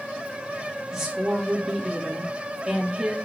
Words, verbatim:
The score would be even, and his